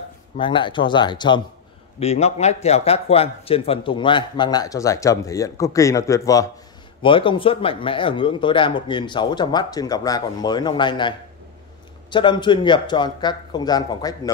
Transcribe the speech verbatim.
mang lại cho giải trầm đi ngóc ngách theo các khoang trên phần thùng loa, mang lại cho giải trầm thể hiện cực kỳ là tuyệt vời. Với công suất mạnh mẽ ở ngưỡng tối đa một nghìn sáu trăm oát trên cặp loa còn mới nong nanh này. Chất âm chuyên nghiệp cho các không gian phòng khách